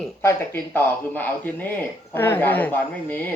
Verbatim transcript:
ถ้าจะกินต่อคือมาเอาที่นี่เพราะว่ายาโรงพยาบาลไม่มี